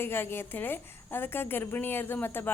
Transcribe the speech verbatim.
ಗಾಗಿ ಅಂತ ಹೇಳಿ ಅದಕ್ಕೆ ಗರ್ಭಿಣಿಯರದು ಮತ್ತು